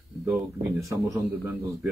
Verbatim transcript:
do gminy. Samorządy będą zbierać